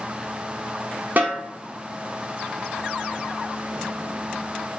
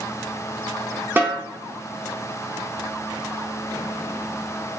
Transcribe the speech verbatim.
(no speech)